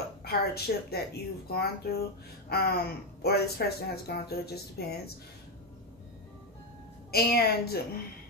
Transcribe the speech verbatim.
hardship that you've gone through, um, or this person has gone through. It just depends. And